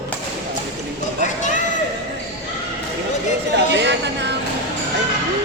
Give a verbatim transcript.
Ingatan ng